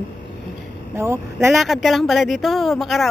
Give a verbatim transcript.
No, lalakad ka lang pala dito, makara